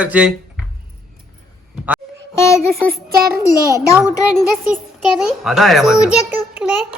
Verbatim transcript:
sister ഡോക്ടറിന്റെ sister